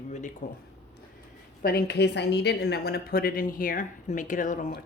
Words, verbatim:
Really cool. But in case I need it, and I want to put it in here and make it a little more